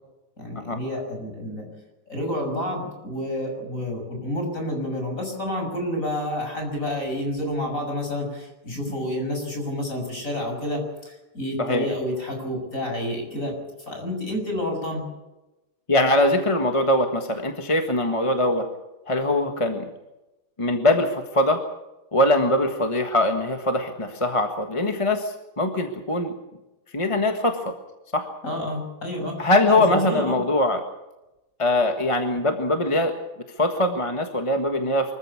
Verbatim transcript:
يعني أها. هي ال ال رجعوا لبعض و و والأمور تمِّت ما بينهم، بس طبعًا كل بقى حد بقى ينزلوا مع بعض مثلًا يشوفوا الناس تشوفهم مثلًا في الشارع أو كده، صحيح. يتريقوا ويضحكوا وبتاع ي كده، فأنتِ أنتِ اللي غلطانة. يعني على ذِكر الموضوع دوّة مثلًا، أنت شايف إن الموضوع دوّة هل هو كان من باب الفضفضة والّا من باب الفضيحة، إن هي فضحت نَفْسها على الفاضي؟ لإن في ناس ممكن تكون في نيّتها إن هي تفضفض، صح؟ آه، آه، أيوه آه، هل هو مثلًا الفضفضة آه. الموضوع آآ يعني من باب من باب اللي هي بتفضفض مع الناس والّا هي من باب إن هي ف